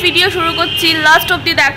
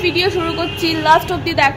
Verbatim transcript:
Video শুরু করছি, last অবধি দেখো।